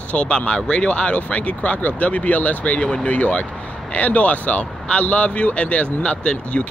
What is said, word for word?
told by my radio idol, Frankie Crocker of W B L S Radio in New York. And also, I love you, and there's nothing you can